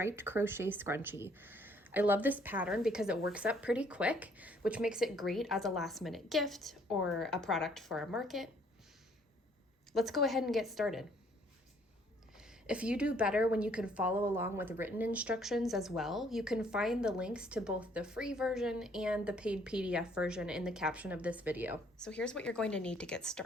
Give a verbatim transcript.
striped crochet scrunchie. I love this pattern because it works up pretty quick, which makes it great as a last minute gift or a product for a market. Let's go ahead and get started. If you do better when you can follow along with written instructions as well, you can find the links to both the free version and the paid P D F version in the caption of this video. So here's what you're going to need to get started.